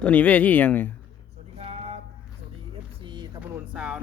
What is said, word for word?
ตัวนี้เวทียังนี่สวัสดีครับสวัสดี เอฟ ซี ธรรมนูญซาวน์